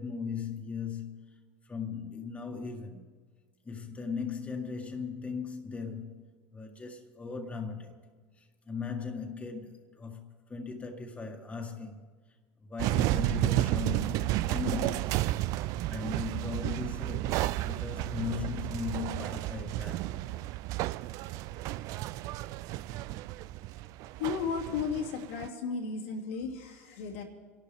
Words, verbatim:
movies years from now. Even if the next generation thinks they were just over dramatic, imagine a kid of twenty thirty-five asking why did the episode and will probably say because emotions needed outside that. You know what movie surprised me recently? That